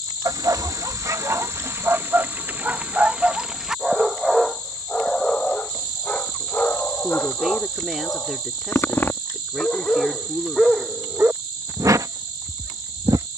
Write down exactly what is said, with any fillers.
Who would obey the commands of their detested but greatly feared Uluru.